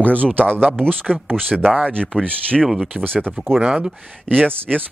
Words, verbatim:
o resultado da busca por cidade, por estilo do que você está procurando, e esse